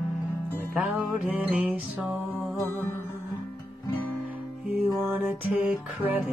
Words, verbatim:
without any soul. You wanna take credit